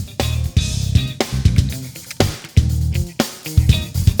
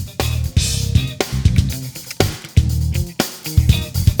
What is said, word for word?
(no speech)